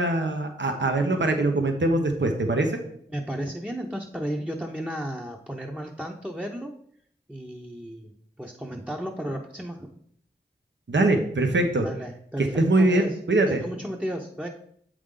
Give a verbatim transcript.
a, a verlo para que lo comentemos después, ¿te parece? Me parece bien, entonces para ir yo también a ponerme al tanto, verlo y pues comentarlo para la próxima. Dale, perfecto. Dale, perfecto. Que estés muy bien, cuídate. Mucho, Matías. Bye.